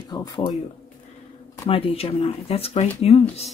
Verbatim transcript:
for you, my dear Gemini. That's great news.